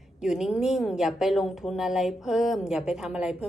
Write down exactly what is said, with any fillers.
อยู่นิ่งๆอย่าไปลงทุนอะไรเพิ่มอย่าไปทำอะไรเพิ่ม